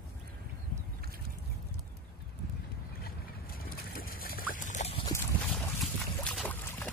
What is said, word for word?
(no speech)